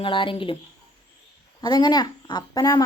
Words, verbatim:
നിങ്ങളാരെങ്കിലും? അതെങ്ങനെയാ? അപ്പനാ